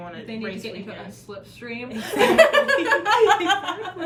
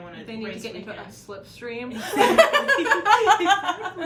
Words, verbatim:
Want to they need to get into a slipstream.